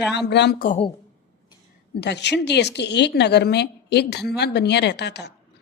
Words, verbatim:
राम राम कहो। दक्षिण देश के एक नगर में एक धनवान बनिया रहता था।